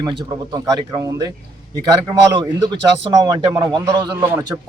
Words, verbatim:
మంచి ప్రభుత్వం కార్యక్రమం ఉంది. ఈ కార్యక్రమాలు ఎందుకు చేస్తున్నాము అంటే మనం వంద రోజుల్లో మనం చెప్పుకో